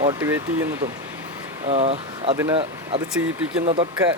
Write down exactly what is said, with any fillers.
motivate ചെയ്യുന്നതും അതിന് അത് ചെയ്യിപ്പിക്കുന്നതൊക്കെ